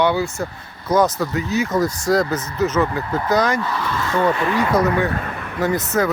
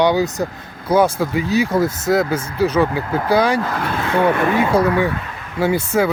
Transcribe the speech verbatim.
бавився. Класно доїхали, все, без жодних питань. О, приїхали ми на місцевий